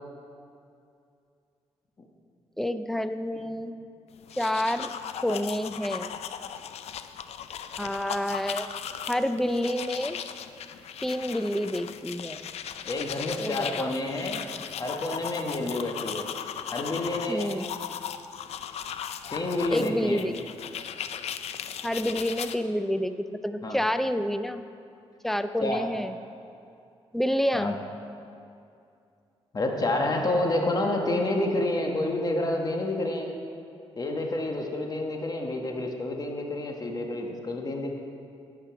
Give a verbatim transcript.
एक घर में चार कोने हैं। आ, हर बिल्ली ने तीन बिल्ली देखी है। एक घर में चार कोने हैं, हर कोने में एक बिल्ली बैठी है। हर बिल्ली ने तीन बिल्ली एक बिल्ली देखी। हर बिल्ली ने तीन बिल्ली देखी, मतलब हाँ। चार ही हुई ना, चार कोने हैं बिल्लियां। अरे चार हैं तो देखो ना, तीन ही दिख रही है। कोई भी देख रहा है तो तीन ही दिख रही है। ए देख रही है तो उसको भी तीन दिख रही है, बी देख रही है उसको भी तीन दिख रही है, सी देख रही है तो उसको भी तीन दिख